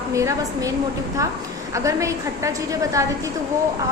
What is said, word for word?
मेरा बस main motive था। अगर मैं इकट्ठा चीज़ें बता देती तो वो